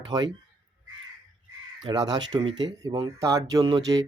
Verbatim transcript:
হয় রাধাষ্টমীতে এবং তার জন্য যে